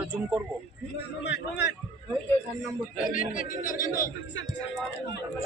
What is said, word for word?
Zoom করবো।